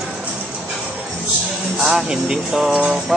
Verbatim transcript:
Ah, hindi to